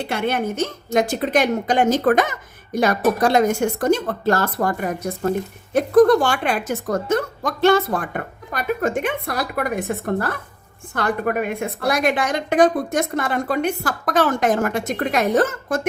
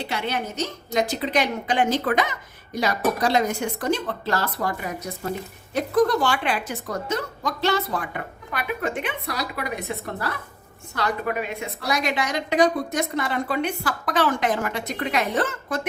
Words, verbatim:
Curry అనేది ఇలా చిక్కుడుకాయ ముక్కలన్నీ కూడా ఇలా కుక్కర్లో వేసేసుకొని ఒక గ్లాస్ వాటర్ యాడ్ చేసుకోండి. ఎక్కువగా వాటర్ యాడ్ చేసుకోవద్దు, ఒక గ్లాస్ వాటర్ పాటు కొద్దిగా సాల్ట్ కూడా వేసేసుకుందాం. సాల్ట్ కూడా వేసేసుకో. అలాగే డైరెక్ట్గా కుక్ చేసుకున్నారనుకోండి సప్పగా ఉంటాయి అన్నమాట చిక్కుడుకాయలు. కొద్దిగా